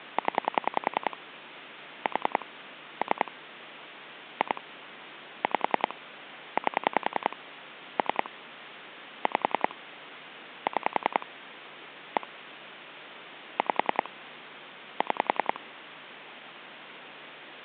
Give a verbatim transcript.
(no speech)